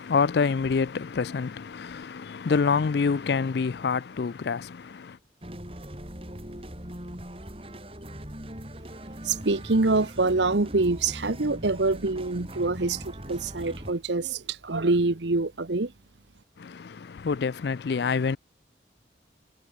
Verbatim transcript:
or the immediate present, the long view can be hard to grasp. Speaking of uh, long views, have you ever been to a historical site or just blew you away? Oh, definitely. I went